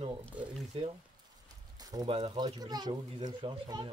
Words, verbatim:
initieel. Gewoon bij een gaatje, maar niet zo, die dan staan.